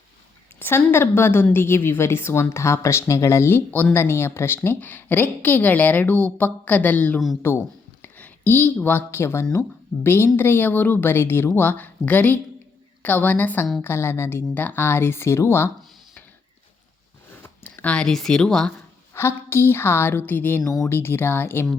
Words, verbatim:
ಸಂದರ್ಭದೊಂದಿಗೆ ವಿವರಿಸುವಂತಹ ಪ್ರಶ್ನೆಗಳಲ್ಲಿ ಒಂದನೆಯ ಪ್ರಶ್ನೆ, ರೆಕ್ಕೆಗಳೆರಡೂ ಪಕ್ಕದಲ್ಲುಂಟು. ಈ ವಾಕ್ಯವನ್ನು ಬೇಂದ್ರೆಯವರು ಬರೆದಿರುವ ಗರಿ ಕವನ ಸಂಕಲನದಿಂದ ಆರಿಸಿರುವ ಆರಿಸಿರುವ ಹಕ್ಕಿ ಹಾರುತ್ತಿದೆ ನೋಡಿದಿರಾ ಎಂಬ